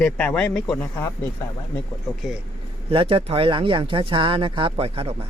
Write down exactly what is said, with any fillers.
เบรกแปะไว้ไม่กดนะครับเบรกแปะไว้ไม่กดโอเคแล้วจะถอยหลังอย่างช้าๆนะครับปล่อยคลัตช์ออกมา